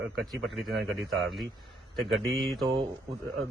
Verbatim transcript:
ਕੱਚੀ ਪਟੜੀ ਤੇ ਨਾਲ ਗੱਡੀ ਤਾਰ ਲਈ ਤੇ ਗੱਡੀ ਤੋਂ